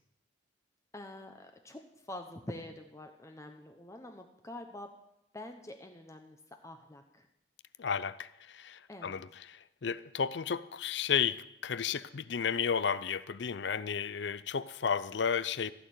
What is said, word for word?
Eee, çok fazla değeri var önemli olan ama galiba bence en önemlisi ahlak. Ahlak. Anladım. Evet. Ya, toplum çok şey, karışık bir dinamiği olan bir yapı değil mi? Hani, eee, çok fazla şey